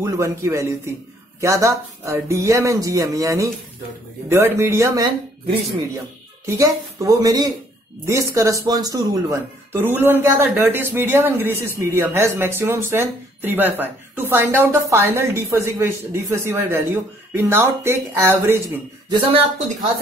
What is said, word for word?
Pool one की value थी, क्या था, डीएम एंड जीएम यानी dirt medium and Greece medium, ठीक है। तो वो मेरी this corresponds to rule one. तो रूल वन क्या था, dirt is medium and Greece is medium, has maximum strength three by five. To find out the final डिफेसिव value we now take average mean. जैसा मैं आपको दिखा